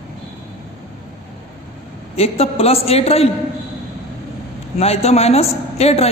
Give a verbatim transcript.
एक तर plus eight राहील, नाही तर मायनस एट राहील.